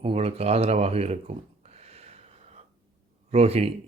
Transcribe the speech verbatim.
உங்களுக்கு ஆதரவாக இருக்கும். ரோஹிணி,